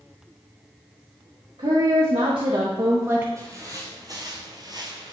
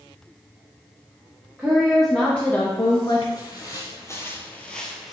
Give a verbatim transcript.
Couriers mounted on foam-flecked